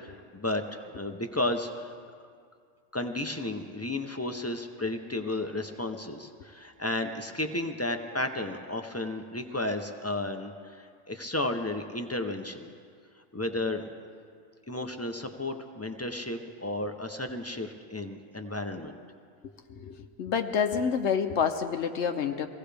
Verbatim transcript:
but uh, because conditioning reinforces predictable responses, and escaping that pattern often requires an extraordinary intervention, whether emotional support, mentorship, or a sudden shift in environment. But doesn't the very possibility of